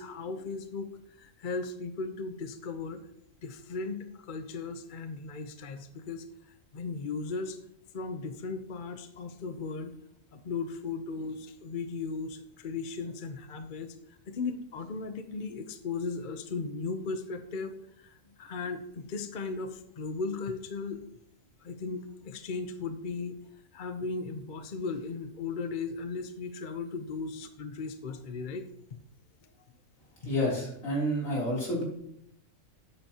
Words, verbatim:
how Facebook helps people to discover different cultures and lifestyles, because when users from different parts of the world upload photos, videos, traditions, and habits, I think it automatically exposes us to new perspective. And this kind of global cultural, I think, exchange would be have been impossible in older days unless we travel to those countries personally, right? Yes, and I also